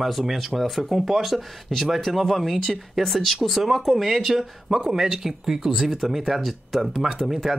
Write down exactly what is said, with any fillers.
mais ou menos quando ela foi composta, a gente vai ter novamente essa discussão. É uma comédia, uma comédia que inclusive também trata de, mas também trata